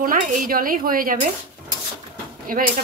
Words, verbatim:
না, এই জলেই হয়ে যাবে। এবার এটা